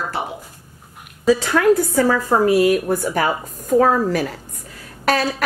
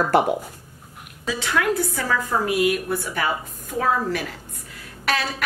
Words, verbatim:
bubble. The time to simmer for me was about four minutes. And